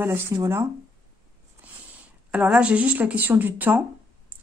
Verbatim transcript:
à ce niveau-là. Alors là, j'ai juste la question du temps.